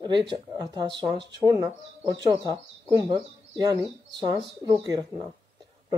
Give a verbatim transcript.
रेचक अर्थात श्वास छोड़ना और चौथा कुंभक यानी श्वास रोके रखना।